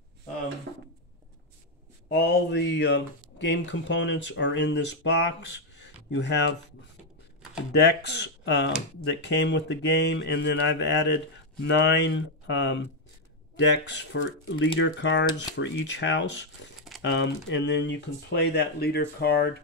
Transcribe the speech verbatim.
Um, all the uh, game components are in this box. You have the decks uh, that came with the game, and then I've added nine um, decks for leader cards for each house. Um, and then you can play that leader card